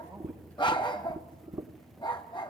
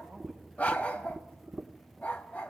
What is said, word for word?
Oh.